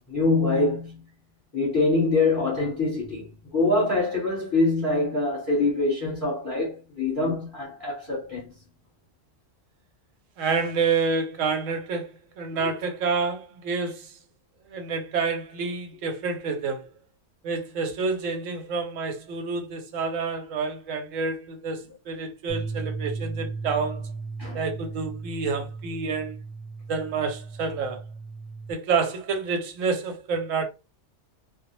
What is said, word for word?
new while retaining their authenticity. Goa festivals feels like uh, celebrations of life, rhythms, and acceptance. And uh, Karnataka, Karnataka gives an entirely different rhythm, with festivals ranging from Mysuru, Disara, royal grandeur to the spiritual celebrations in towns like Udupi, Hampi, and Dharmasthala. The classical richness of Karnataka